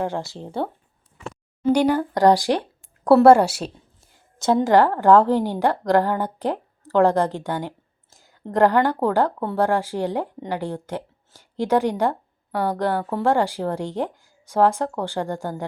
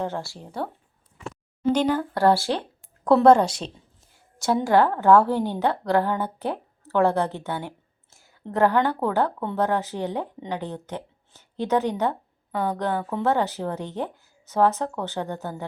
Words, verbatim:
ರಾಶಿಯದು. ಮುಂದಿನ ರಾಶಿ ಕುಂಭರಾಶಿ. ಚಂದ್ರ ರಾಹುವಿನಿಂದ ಗ್ರಹಣಕ್ಕೆ ಒಳಗಾಗಿದ್ದಾನೆ. ಗ್ರಹಣ ಕೂಡ ಕುಂಭರಾಶಿಯಲ್ಲೇ ನಡೆಯುತ್ತೆ. ಇದರಿಂದ ಕುಂಭರಾಶಿಯವರಿಗೆ ಶ್ವಾಸಕೋಶದ ತೊಂದರೆ